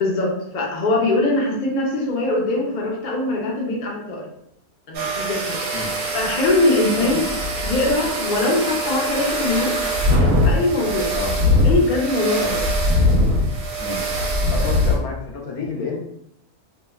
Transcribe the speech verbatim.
بالضبط، فهو بيقول إن حسّيت نَفْسي صغيّر قدّامه، فرُحت أول ما رجعت البيت قعدت أقرا، أنا باحب القراية، إمم. فحلو إن الإنسان يقرا ولو صفحة واحدة بس في اليوم في أي موضوع، آه. أي بجد موضوع إمم. أتفق معاك في النقطة دي لإن